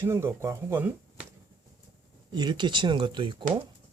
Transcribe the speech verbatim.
치는 것과 혹은 이렇게 치는 것도 있고